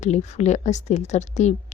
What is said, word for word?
आपली फुले असतील तर ती